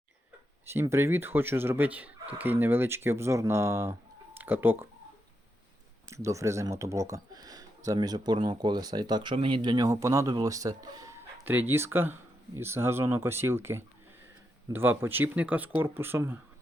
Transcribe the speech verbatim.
Всім привіт! Хочу зробити такий невеличкий обзор на каток до фрези мотоблока замість опорного колеса. І так, що мені для нього понадобилось, це три диска із газонокосілки, два подшипника з корпусом